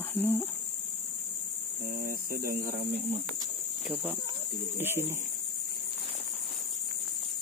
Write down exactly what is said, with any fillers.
Ano? Eh, sedang rame mah. Coba di sini.